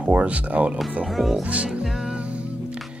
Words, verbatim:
pours out of the holes.